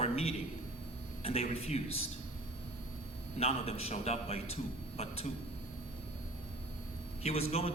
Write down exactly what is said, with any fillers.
for a meeting, and they refused. None of them showed up by two, but two. He was going